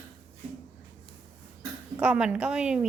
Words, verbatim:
ก็มันก็ไม่มี